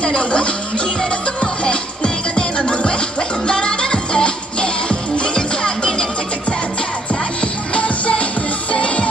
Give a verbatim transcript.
기다려 왜 기다렸어 뭐해 내가 내 맘을 왜 왜 말하면 안 돼 yeah 그냥 착 그냥 착착착착착